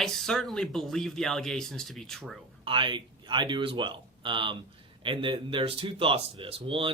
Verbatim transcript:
I certainly believe the allegations to be true. I I do as well. Um, and then there's two thoughts to this. One,